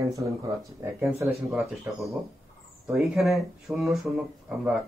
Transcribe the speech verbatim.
Cancellation করার cancellation করার চেষ্টা করব। তো এইখানে শূন্য শূন্য আমরা